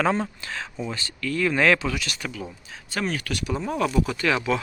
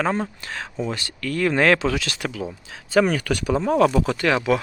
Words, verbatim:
Ось, і в неї повзуче стебло. Це мені хтось поламав, або коти, або